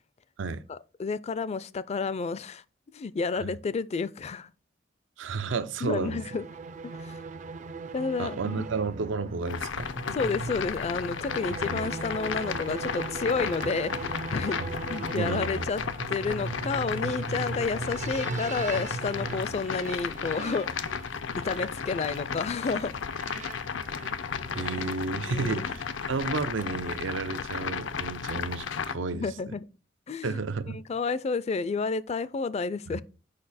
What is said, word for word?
はい。あ上からも下からもやらはい。れてるというか、そうなんです。なんだか、たあ、だ、真ん中の男の子がですか？そうです、そうです。あの、特に一番下の女の子がちょっと強いので、やられちゃってるのか、お兄ちゃんが優しいから下の子をそんなにこう、痛めつけないのか。えー、さんばんめにやられちゃうお兄ちゃん、面白い、かわいいですね。うん、かわいそうですよ。言われたい放題です。